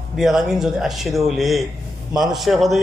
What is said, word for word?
বিয়ারামিন যদি আসছে দৌলে মানুষের হদে